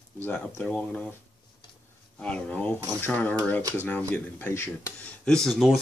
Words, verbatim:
Was that up there long enough? I don't know. I'm trying to hurry up because now I'm getting impatient. This is North